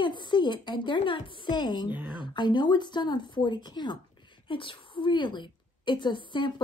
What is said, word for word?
can't see it, and they're not saying, yeah. I know it's done on forty count. It's really, it's a sampler.